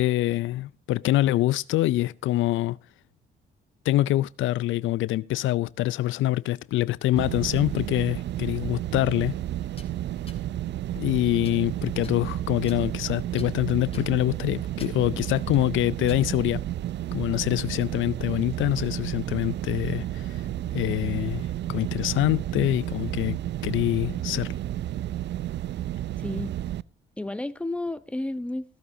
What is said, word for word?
eh, ¿por qué no le gusto? Y es como, tengo que gustarle y como que te empieza a gustar esa persona porque le, le prestáis más atención porque queréis gustarle y porque a tú como que no, quizás te cuesta entender por qué no le gustaría, porque- o quizás como que te da inseguridad, como no seré suficientemente bonita, no seré suficientemente eh, como interesante y como que querí serlo. Sí. Igual hay como eh, muy